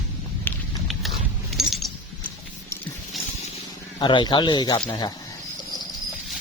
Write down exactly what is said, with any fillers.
อร่อยเขาเลยครับนะครับ